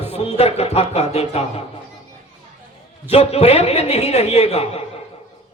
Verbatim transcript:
सुंदर कथा कह देता है। जो प्रेम में नहीं रहिएगा